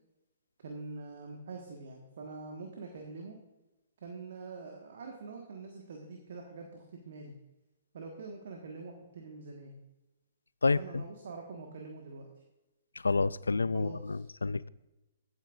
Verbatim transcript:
كان محاسب يعني، فانا ممكن اكلمه. كان عارف ان هو كان نازل تدريب كده حاجات تخطيط مالي، فلو كده ممكن اكلمه واحط لي ميزانيه. استنى طيب انا هبص على رقم واكلمه دلوقتي. خلاص كلمه، خلاص. مستنيك.